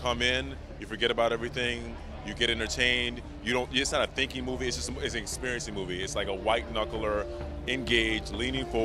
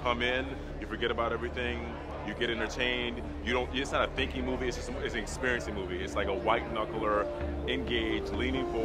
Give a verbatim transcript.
come in, you forget about everything, you get entertained. You don't. It's not a thinking movie. It's just it's an experiencing movie. It's like a white knuckler, engaged, leaning forward.